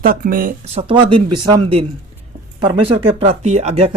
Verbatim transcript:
तक में सातवां दिन विश्राम दिन परमेश्वर के प्रति आज्ञा